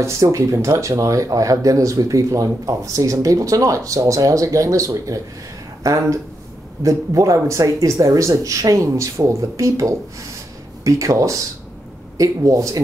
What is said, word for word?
I still keep in touch, and I, I have dinners with people. I'm, I'll see some people tonight, so I'll say, how's it going this week? You know, and the, what I would say is there is a change for the people, because it was in